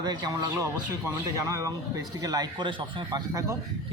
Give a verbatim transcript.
কেমন লাগলো অবশ্যই কমেন্টে জানাও এবং পেজটিকে লাইক করে সবসময় পাশে থাকো।